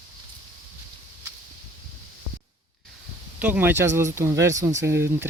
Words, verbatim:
Tocmai ce ați văzut în vers sunt între